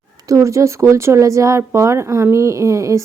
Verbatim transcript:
Turjo school চলে যাওয়ার পর আমি